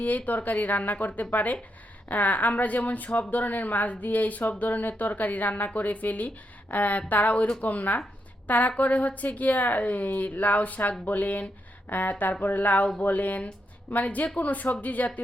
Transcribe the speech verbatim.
দিয়েই তরকারি রান্না করতে পারে। আমরা যেমন সব ধরনের মাছ দিয়েই সব ধরনের তরকারি রান্না করে ফেলি, তারা ওইরকম না। তারা করে হচ্ছে গিয়া লাউ শাক বলেন, তারপরে লাউ বলেন, মানে যে কোনো সবজি জাতীয়